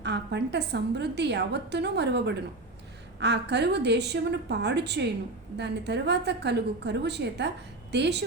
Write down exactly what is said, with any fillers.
ఆ పంట సమృద్ధి యావత్తును మరువబడును. ఆ కరువు దేశమును పాడు చేయును. దాని తరువాత కలుగు కరువు చేత దేశం